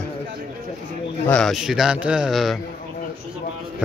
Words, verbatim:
Allora, studente